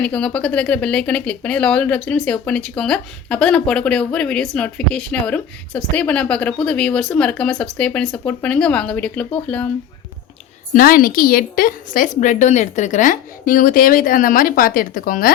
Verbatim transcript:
பண்ணிக்கோங்க. பக்கத்தில் இருக்கிற பெல் ஐக்கானை கிளிக் பண்ணி அதில் ஆல் என்ற ஆப்ஷனையும் சேவ் பண்ணி வச்சுக்கோங்க. அப்போ தான் நான் போடக்கூடிய ஒவ்வொரு வீடியோஸ் நோட்டிஃபிகேஷனாக வரும். சப்ஸ்கிரைப் பண்ண பார்க்குற புது வியூவர்ஸும் மறக்காமல் சப்ஸ்கிரைப் பண்ணி சப்போர்ட் பண்ணுங்கள். வாங்க வீடியோக்குள்ளே போகலாம். நான் இன்றைக்கி எட்டு ஸ்லைஸ் ப்ரெட் வந்து எடுத்துருக்கிறேன். நீங்கள் உங்கள் தேவைக்கு தகுந்த மாதிரி பார்த்து எடுத்துக்கோங்க.